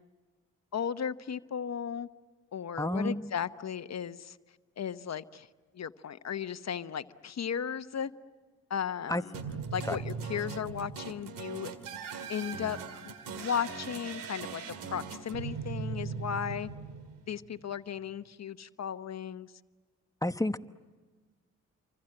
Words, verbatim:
older people, or what Um, exactly is is, like, your point? Are you just saying, like, peers? I th Um, like, what your okay. peers are watching, you end up watching, kind of like a proximity thing is why these people are gaining huge followings? I think